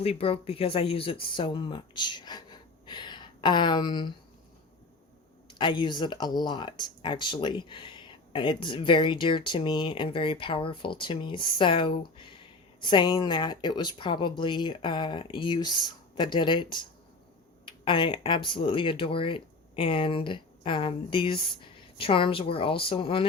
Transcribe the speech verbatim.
really broke because I use it so much. um, I use it a lot, actually. It's very dear to me and very powerful to me. So saying that it was probably uh, use that did it, I absolutely adore it. And um, these charms were also on it.